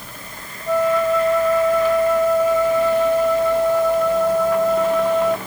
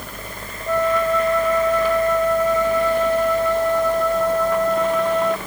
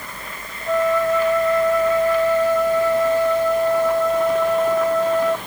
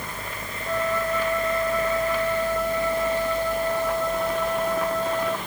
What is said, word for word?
(no speech)